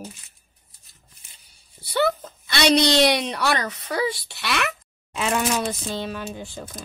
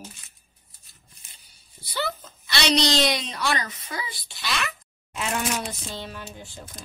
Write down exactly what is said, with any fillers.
So, I mean, on her first hack, I don't know this name, I'm just so confused.